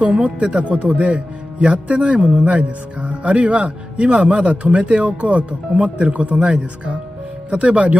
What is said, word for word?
と思ってたことでやってないものないですか？あるいは今はまだ止めておこうと思ってることないですか？例えば